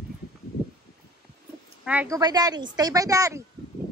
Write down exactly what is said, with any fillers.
All right, go by daddy. Stay by daddy.